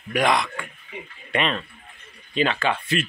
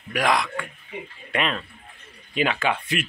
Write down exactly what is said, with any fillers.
Black. Damn. Inakaa fit.